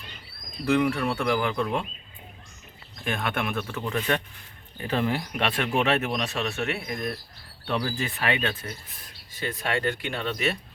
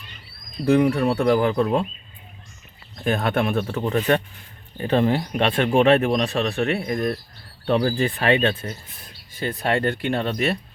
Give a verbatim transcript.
দুই মিনিটের মতো ব্যবহার করব। এই হাতে আমার যতটুকু উঠেছে এটা আমি গাছের গোড়ায় দেবো না, সরাসরি এই যে টবের যে সাইড আছে সেই সাইডের কিনারা দিয়ে